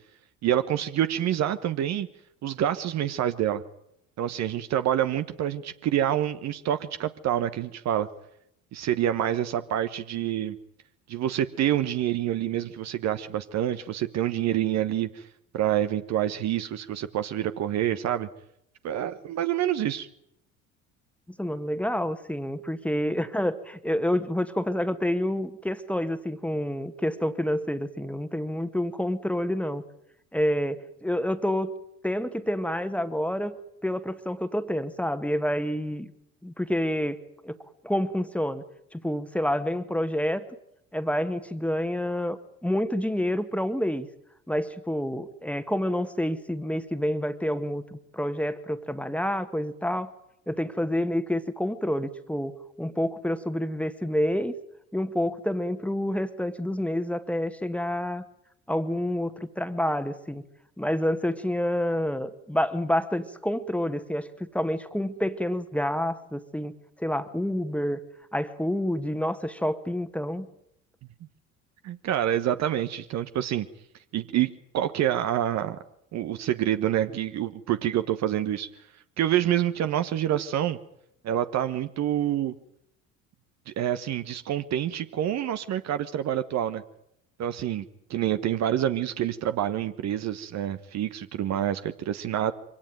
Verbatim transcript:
E ela conseguiu otimizar também os gastos mensais dela. Então, assim, a gente trabalha muito para a gente criar um, um estoque de capital, né, que a gente fala. E seria mais essa parte de, de você ter um dinheirinho ali, mesmo que você gaste bastante, você ter um dinheirinho ali para eventuais riscos que você possa vir a correr, sabe? Tipo, é mais ou menos isso. Nossa, mano, legal, assim, porque eu, eu vou te confessar que eu tenho questões, assim, com questão financeira, assim, eu não tenho muito um controle, não. É, eu, eu tô tendo que ter mais agora pela profissão que eu tô tendo, sabe? E vai... Porque como funciona? Tipo, sei lá, vem um projeto, é, vai, a gente ganha muito dinheiro para um mês. Mas, tipo, é, como eu não sei se mês que vem vai ter algum outro projeto para eu trabalhar, coisa e tal, eu tenho que fazer meio que esse controle. Tipo, um pouco para eu sobreviver esse mês e um pouco também para o restante dos meses até chegar algum outro trabalho, assim. Mas antes eu tinha um bastante descontrole, assim, acho que principalmente com pequenos gastos, assim, sei lá, Uber, iFood, nossa, shopping, então. Cara, exatamente. Então, tipo assim, e, e qual que é a, o, o segredo, né? Que, o porquê que eu tô fazendo isso? Porque eu vejo mesmo que a nossa geração, ela tá muito, é, assim, descontente com o nosso mercado de trabalho atual, né? Então, assim, que nem eu tenho vários amigos que eles trabalham em empresas, né, fixo e tudo mais, carteira assinada.